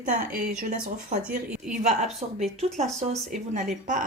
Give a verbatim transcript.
Et je laisse refroidir. Il va absorber toute la sauce et vous n'allez pas